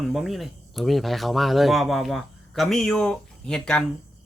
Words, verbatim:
บ่มีเลยบ่มีไผเข้ามาเลยบ่บ่บ่ก็มีอยู่เหตุการณ์